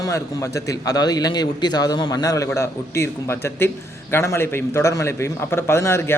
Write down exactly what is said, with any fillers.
இருக்கும் பட்சத்தில், அதாவது இலங்கை ஒட்டி சாதகமாக மன்னார் வளைகுடா ஒட்டி இருக்கும் பட்சத்தில் கனமழை பெய்யும், தொடர் மழை பெய்யும். அப்புறம் பதினாறு